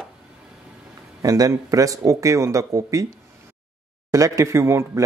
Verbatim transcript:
and then press OK on the copy. Select if you want blend